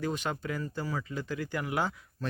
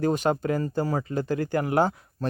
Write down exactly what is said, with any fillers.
दिवसापर्यंत म्हटलं तरी त्यांना